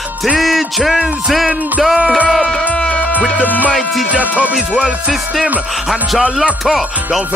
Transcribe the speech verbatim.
Teachings in dub with the mighty Jatobi's world system and Jalaka. Don't